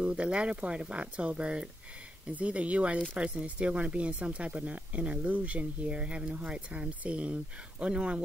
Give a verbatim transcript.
The latter part of October is either you or this person is still going to be in some type of an illusion here, having a hard time seeing or knowing